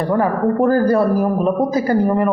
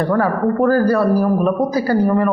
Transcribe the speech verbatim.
এখন উপরের যে নিয়মগুলো প্রত্যেকটা নিয়মের